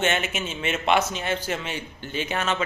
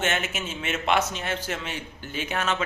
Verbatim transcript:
गया लेकिन मेरे पास नहीं है, उसे हमें लेके आना पड़ेगा।